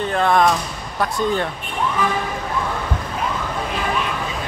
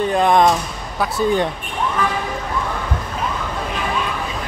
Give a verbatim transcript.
taxi